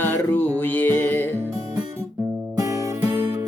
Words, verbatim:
дарує.